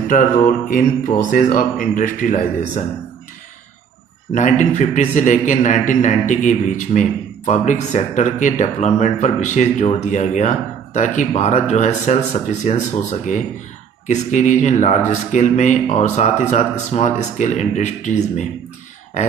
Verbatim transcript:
Central role in process of industrialisation. Nineteen fifty से लेकर nineteen ninety के बीच में पब्लिक सेक्टर के डेवलपमेंट पर विशेष जोर दिया गया ताकि भारत जो है सेल्फ सफिशिएंस हो सके, किसके लिए, लार्ज स्केल में और साथ ही साथ स्मॉल स्केल इंडस्ट्रीज़ में।